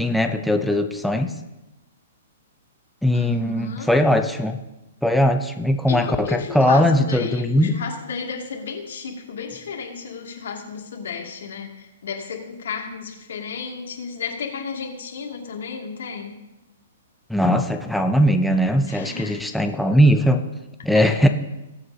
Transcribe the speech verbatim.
né, para ter outras opções. E foi Hum. ótimo, foi ótimo. E com a E o Coca-Cola de churrasco todo daí? O domingo. churrasco daí deve ser bem típico, bem diferente do churrasco do Sudeste, né? Deve ser com carnes diferentes. Deve ter carne argentina também, não tem? Nossa, calma, amiga, né? Você acha que a gente está em qual nível? É,